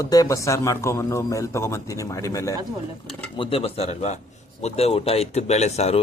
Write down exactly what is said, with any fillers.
ಮುದ್ದೆ ಬಸ್ಸಾರು ಮಾಡ್ಕೊಂಡ್ಬಂದು ಮೇಲೆ ತಗೊಂಬಂತೀನಿ ಮಾಡಿ ಮೇಲೆ. ಮುದ್ದೆ ಬಸ್ಸಾರಲ್ವಾ, ಮುದ್ದೆ ಊಟ, ಇಕ್ಕದ ಬೇಳೆ ಸಾರು,